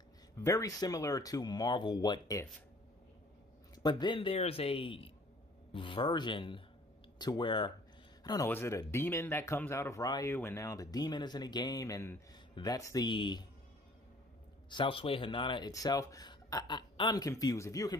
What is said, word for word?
Very similar to Marvel What If. But then there's a version to where, I don't know, is it a demon that comes out of Ryu, and now the demon is in a game, and that's the Sasuke Hanada itself? I, I, I'm confused. If you're confused,